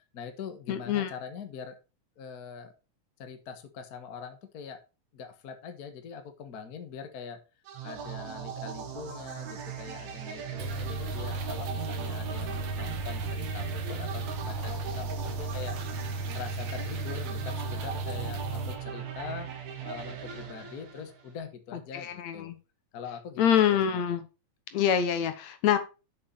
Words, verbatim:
Nah itu gimana Mhm. caranya biar, eee, cerita suka sama orang tuh kayak nggak flat aja, jadi aku kembangin biar kayak ada lika-likunya gitu, kayak ada nilai-nilainya, jadi biar kalau misalnya ada yang nonton cerita Bogor atau baca cerita Bogor tuh kayak ngerasa terhibur, bukan sekedar kayak aku cerita pengalamanku pribadi, terus udah gitu aja Oke. gitu. Kalau aku gitu sih biasanya. Mmm, iya iya iya. Nah